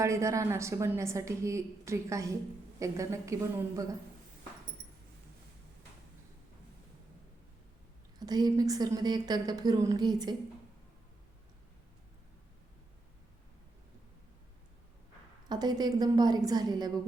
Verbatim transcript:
जाळीदार अनारसे बनण्यासाठी ही ट्रिक आहे, एकदा नक्की बनवून बघा. आता हे मिक्सरमध्ये एकदा एकदा फिरवून घ्यायचे. आता इथे एकदम बारीक झालेलं आहे बघू